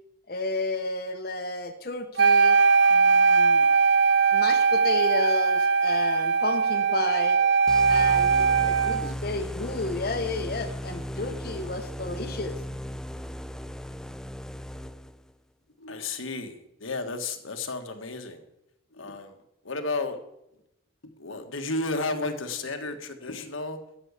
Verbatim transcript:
uh, like turkey, mm, mashed potatoes, and pumpkin pie, and the food is very good. Yeah, yeah, yes, and turkey was delicious. I see. Yeah, that's that sounds amazing. Um, what about? Well, did you have like the standard traditional